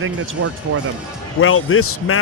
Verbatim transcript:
thing that's worked for them. Well, this map